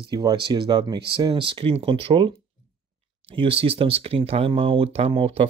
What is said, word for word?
device. Yes, that makes sense. Screen control. Use system screen timeout, timeout